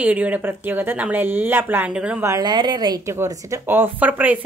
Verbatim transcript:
വീഡിയോയുടെ പ്രത്യേകത നമ്മളെല്ലാ പ്ലാന്റുകളും വളരെ റേറ്റ് കുറച്ചിട്ട് ഓഫർ പ്രൈസ്